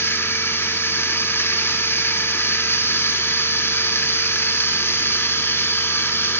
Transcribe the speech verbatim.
(no speech)